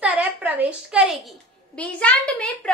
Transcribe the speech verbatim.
तरह प्रवेश करेगी। बीजांड में